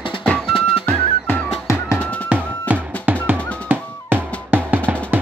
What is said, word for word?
(no speech)